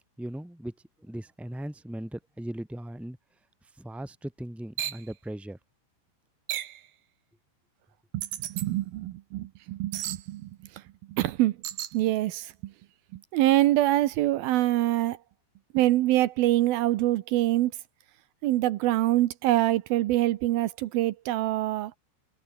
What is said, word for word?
you know which this enhance mental agility and fast thinking under pressure. Yes. And as you, uh, when we are playing the outdoor games in the ground, uh, it will be helping us to create uh,